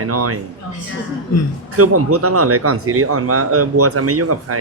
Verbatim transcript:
น้อยคือผมพูดตลอดเลยก่อนซีรีส์ออนว่าเออบัวจะไม่ยุ่งกับใคร